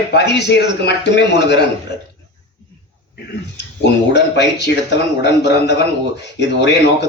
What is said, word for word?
பதிவு செய்யறதுக்கு மட்டுமே மூணு பேரும் அனுப்புறாரு. உன் உடன் பயிற்சி எடுத்தவன், உடன் பிறந்தவன், இது ஒரே நோக்க